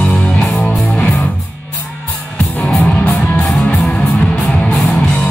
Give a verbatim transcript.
(no speech)